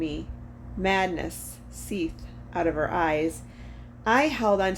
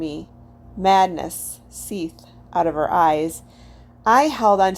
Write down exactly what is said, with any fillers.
me. Madness seethed out of her eyes. I held on